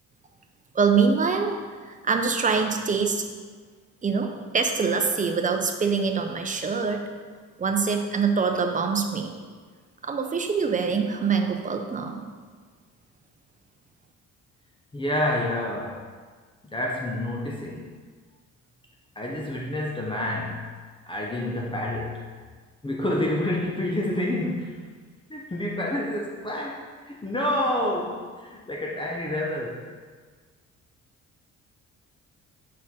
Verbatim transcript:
Well, meanwhile, I'm just trying to taste, you know, test the lassi without spilling it on my shirt. One sip and the toddler bumps me. I'm officially wearing a mango pulp now. Yeah, yeah, that's noticing. I just witnessed a man arguing with a parrot because he wouldn't repeat his name. The parrot just quacked, no! Like a tiny rebel.